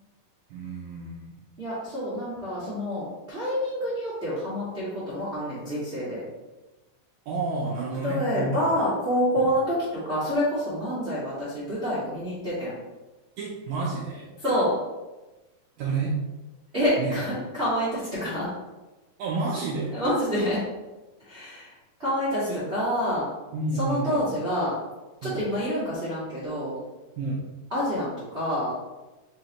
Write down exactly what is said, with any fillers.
うーん。いや、そう、なんか、その、タイミングによってはハマってることもあんねん、人生で。ああ、なるほどね。ほ例えば、うほうほう。高校の時とか、それこそ漫才私、舞台で見に行っててん。え、マジで？そう。誰？え、か、見たの？かまいたちとかあ、マジで？マジでかまいたちとえ、か、うんうんその当時は、ちょっとうん。今いるんか知らんけど、うん。アジアンとか、